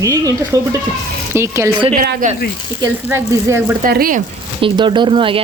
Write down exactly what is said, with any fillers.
ಈಗ ಇಂಟ್ರೆಸ್ಟ್ ಹೋಗ್ಬಿಟ್ಟೈತಿ. ಈ ಕೆಲ್ಸದ್ರಾಗ ಈ ಕೆಲ್ಸದಾಗ ಬಿಸಿ ಆಗ್ಬಿಡ್ತಾರ್ರಿ. ಈಗ ದೊಡ್ಡವ್ರನು ಆಗ್ಯಾರ.